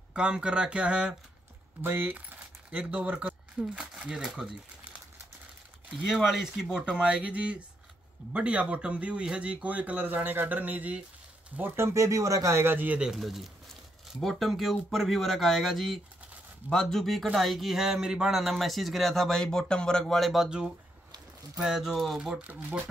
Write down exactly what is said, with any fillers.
काम कर रहा क्या है भाई, एक दो वर्कर, ये देखो जी, ये वाली इसकी बॉटम आएगी जी, बढ़िया बॉटम दी हुई है जी, कोई कलर जाने का डर नहीं जी। बॉटम पे भी वर्क आएगा जी, ये देख लो जी, बॉटम के ऊपर भी वर्क आएगा जी। बाजू भी कढ़ाई की है। मेरी बाणा ने मैसेज कराया था भाई बॉटम वर्क वाले बाजू पे जो बोट बोट